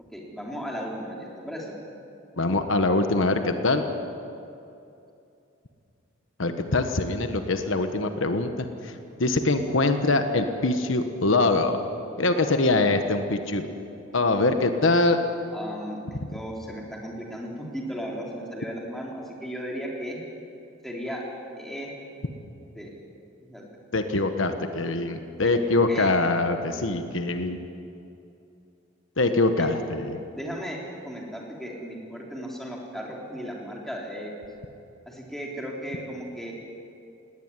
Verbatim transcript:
Ok, vamos a la última ya, ¿te parece? Vamos a la última, a ver qué tal. A ver qué tal se viene lo que es la última pregunta. Dice que encuentra el Pichu logo. Creo que sería este, un Pichu. A ver qué tal. Um, esto se me está complicando un poquito, la verdad, se me salió de las manos. Así que yo diría que sería este. Te equivocaste, Kevin. Te equivocaste, ¿Qué? sí, Kevin. Te equivocaste. Déjame comentarte que mi fuerte no son los carros ni la marca de ellos. Así que creo que como que